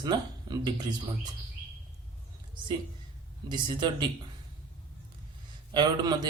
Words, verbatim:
in the decrease mode. See, this is the D. I have to